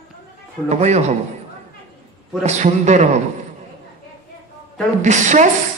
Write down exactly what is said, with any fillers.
ଫୁଲମୟ ହବ, ପୁରା ସୁନ୍ଦର ହବ। ତେଣୁ ବିଶ୍ୱାସ